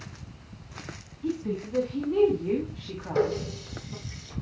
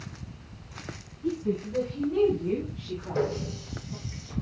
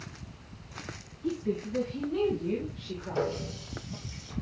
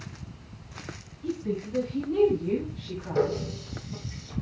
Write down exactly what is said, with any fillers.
He'd speak as if he knew you, she cried.